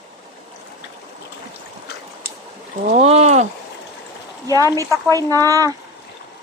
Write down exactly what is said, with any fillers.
Oh. Yan, may takway na.